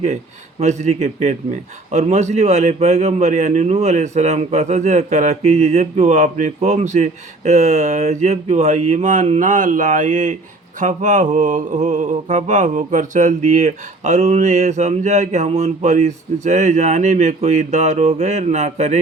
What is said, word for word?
गए मछली के पेट में, और मछली वाले पैगंबर यानी नूह अलैहिस्सलाम का तज़किरा करा कीजिए, जबकि वो अपनी कौम से जबकि वह ईमान ना लाए खफा हो, हो खफा होकर चल दिए, और उन्हें यह समझा कि हम उन पर इस चले जाने में कोई दार व गैर ना करें।